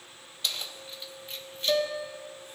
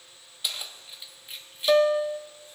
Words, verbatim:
(no speech)